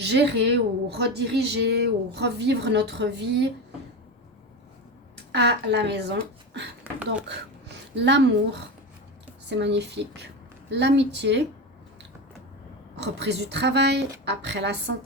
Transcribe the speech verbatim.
gérer ou rediriger ou revivre notre vie à la maison. Donc, l'amour, c'est magnifique. L'amitié, reprise du travail, après la santé.